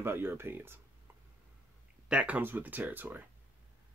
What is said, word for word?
about your opinions. That comes with the territory.